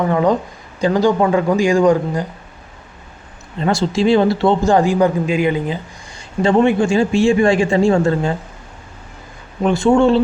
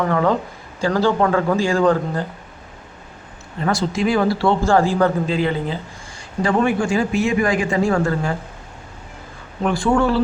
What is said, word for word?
வாங்கினாலும் தென்னந்தோப்பு பண்ணுறதுக்கு வந்து ஏதுவாக இருக்குங்க. ஏன்னா சுற்றியுமே வந்து தோப்பு தான் அதிகமாக இருக்குன்னு தெரியலைங்க. இந்த பூமிக்கு பார்த்திங்கன்னா பிஏபி வாய்க்க தண்ணி வந்துடுங்க. உங்களுக்கு சூடூர்லேருந்து